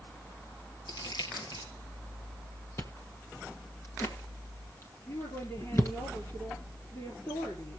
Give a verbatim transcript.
You were going to hand me over to the, the authorities.